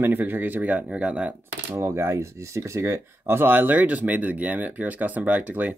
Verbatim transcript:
Minifigure showcase, here we got, here we got that. The little guy, he's, he's secret secret. Also, I literally just made the Gambit Pierce custom practically.